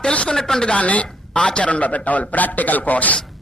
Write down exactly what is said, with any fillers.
తెలుసుకున్నటువంటి దాన్ని ఆచరణలో పెట్టవాలి. Practical course.